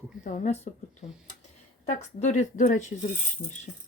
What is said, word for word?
Так, да, м'ясо потім. Так, до, до речі, зручніше.